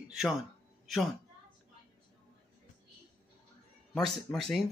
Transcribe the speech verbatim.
Sean, Sean. Marcin, Marcin?